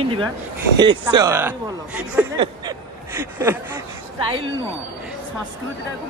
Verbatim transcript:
ପିନ୍ଧିବା ଭଲ ସ୍ଟାଇଲ ନୁହଁ ସଂସ୍କୃତିଟାକୁ